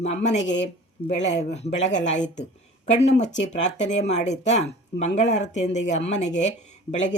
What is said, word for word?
ಅಮ್ಮನಿಗೆ ಬೆಳೆ ಬೆಳಗಲಾಯಿತು. ಕಣ್ಣು ಮುಚ್ಚಿ ಪ್ರಾರ್ಥನೆ ಮಾಡುತ್ತಾ ಮಂಗಳಾರತಿಯೊಂದಿಗೆ ಅಮ್ಮನಿಗೆ ಬೆಳಗ್ಗೆ